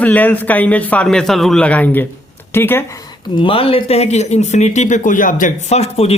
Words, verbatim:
Lens का image formation rule लगाएंगे। ठीक है, मान लेते हैं कि इन्फिनिटी पे कोई ऑब्जेक्ट फर्स्ट पोजीशन